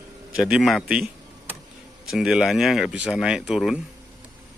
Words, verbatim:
Jadi mati, jendelanya nggak bisa naik turun.